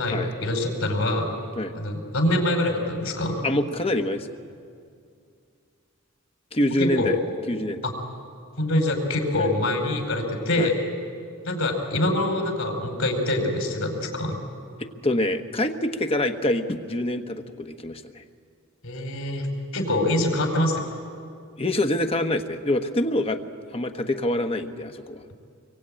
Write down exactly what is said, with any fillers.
いらっしゃったのは、はい。あの、何年前ぐらいだったんですか？あ、もうかなり前ですよ。90年代、結構、きゅうじゅうねんだい。あ、本当にじゃあ結構はい。前に行かれてて、なんか今頃なんかもう一回行ったりとかしてたんですか？えっとね、帰ってきてから一回じゅうねん経ったとこで行きましたね。ええ、結構印象変わってます？印象は全然変わらないですね。要は建物があんまり建て替わらないんで、あそこは。